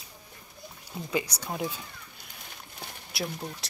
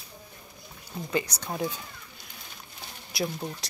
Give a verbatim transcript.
all bits kind of jumbled together.